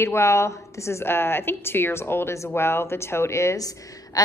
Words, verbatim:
well. This is, uh, I think two years old as well, the tote is.